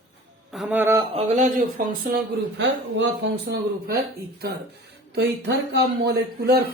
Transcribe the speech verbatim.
हमारा अगला जो फंक्शनल ग्रुप है वह फंक्शनल ग्रुप है ईथर। तो ईथर का मॉलिक्यूलर